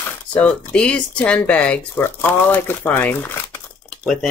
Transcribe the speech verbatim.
So these ten bags were all I could find within